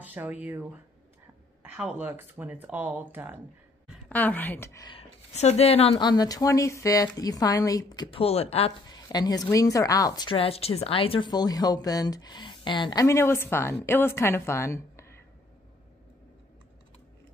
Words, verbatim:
show you how it looks when it's all done. All right, so then on, on the twenty-fifth, you finally pull it up and his wings are outstretched, his eyes are fully opened, and I mean, it was fun. It was kind of fun.